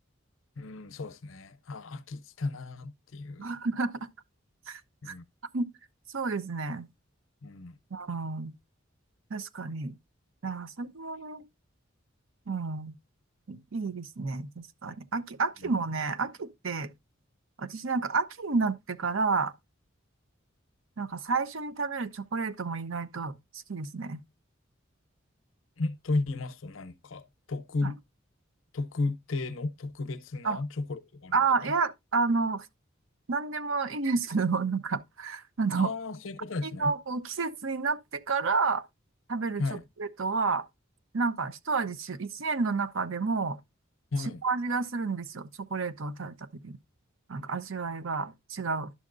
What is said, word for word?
うん、そうですね。あ、秋来たなっていう。うん、そうですね。うん、うん。確かに。あ、それはね、うん。いいですね。確かに。秋、秋もね、秋って、私なんか秋になってから、なんか最初に食べるチョコレートも意外と好きですね。うん。と言いますと、何か特、あ、特定の特別なあ、チョコレートがあるんですあ、いか？や、あの、なんでもいいんですけど、なんか、あの、ああー、そういうことですね。秋のこう季節になってから食べるチョコはい。レートは、なんか一味違う、一年の中でも違うはい。味がするんですよ。チョコレートを食べた時に。なんか味わいが違う。